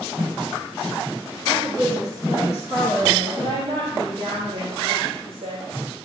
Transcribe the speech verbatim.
Goodness, that was Carlo. But I'm not going down there, he said.